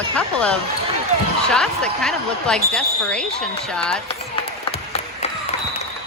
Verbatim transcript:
A couple of shots that kind of looked like desperation shots.